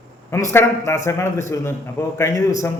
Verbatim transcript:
നമസ്കാരം, ദാസേനാണ് തൃശ്ശൂരിൽ നിന്ന്. അപ്പോൾ കഴിഞ്ഞ ദിവസം